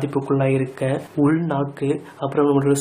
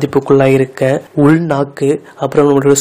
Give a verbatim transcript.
பாதிப்புக்குள்ளாயிருக்க உள்நாக்கு, அப்புறம் நம்மளோட